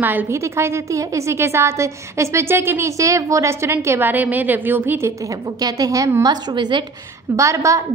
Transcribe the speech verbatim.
Smile भी दिखाई देती है। इसी के साथ इस पिक्चर के नीचे वो रेस्टोरेंट के बारे में रिव्यू भी देते हैं। वो कहते हैं मस्ट विजिट बारबा